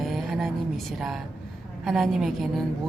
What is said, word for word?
하나님이시라. 하나님에게는